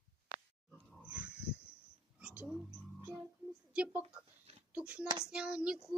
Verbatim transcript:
Что? Типа, тут у нас няма никой.